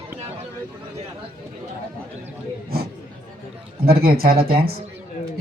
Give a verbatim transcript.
అందరికీ చాలా థ్యాంక్స్.